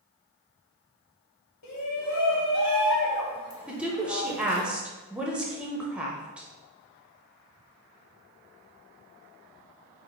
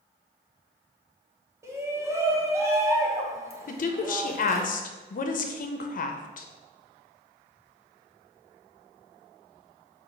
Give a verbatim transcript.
The Duke of Shi asked, "What is kingcraft?"